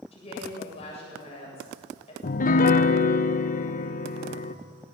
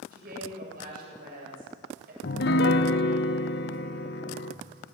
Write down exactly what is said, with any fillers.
G A from National Bands.